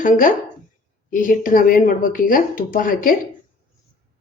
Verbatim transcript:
ಹಂಗೆ ಈ ಹಿಟ್ಟು ನಾವೇನು ಮಾಡ್ಬೇಕೀಗ ತುಪ್ಪ ಹಾಕಿ